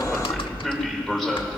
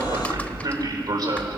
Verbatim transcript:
fifty percent.